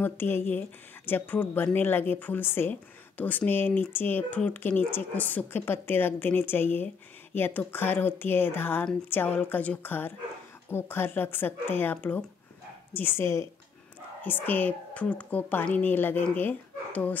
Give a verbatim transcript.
होती है ये जब फ्रूट बनने लगे फूल से तो उसमें नीचे फ्रूट के नीचे कुछ सूखे पत्ते रख देने चाहिए, या तो खर होती है धान चावल का जो खर, वो खर रख सकते हैं आप लोग, जिससे इसके फ्रूट को पानी नहीं लगेंगे तो